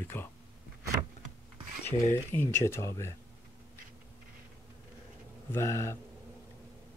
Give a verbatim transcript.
که این کتابه و